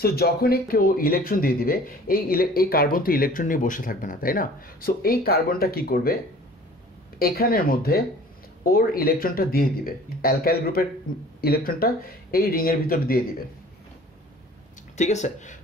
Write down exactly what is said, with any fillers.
So যখনই কেউ electron দিয়ে দিবে এই এই কার্বন তো ইলেকট্রন নিয়ে বসে থাকবে না, তাই না? সো এই কার্বনটা কি করবে, এখানের মধ্যে ওর ইলেকট্রনটা দিয়ে দিবে, অ্যালকাইল গ্রুপের ইলেকট্রনটা এই রিংয়ের ভিতর দিয়ে দিবে, ঠিক আছে?